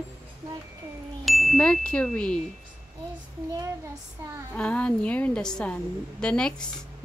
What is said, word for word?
Mercury. Mercury. It's near the sun. Ah, near the sun. The next